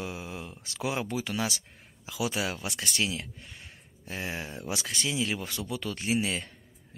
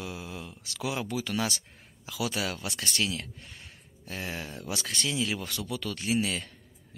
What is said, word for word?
скоро будет у нас охота в воскресенье. В воскресенье либо в субботу длинные